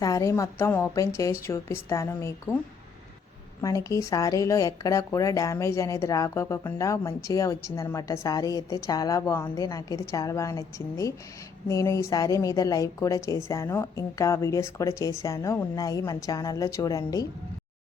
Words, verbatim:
శారీ మొత్తం ఓపెన్ చేసి చూపిస్తాను మీకు. మనకి శారీలో ఎక్కడ కూడా డ్యామేజ్ అనేది రాకోకుండా మంచిగా వచ్చిందనమాట. శారీ అయితే చాలా బాగుంది, నాకైతే చాలా బాగా నచ్చింది. నేను ఈ శారీ మీద లైవ్ కూడా చేశాను, ఇంకా వీడియోస్ కూడా చేశాను, ఉన్నాయి మన ఛానల్లో చూడండి.